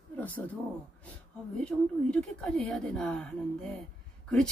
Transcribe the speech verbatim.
들었어도 아, 왜 정도 이렇게까지 해야 되나 하는데 그렇지